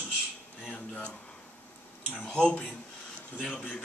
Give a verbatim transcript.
And uh, I'm hoping that it'll be a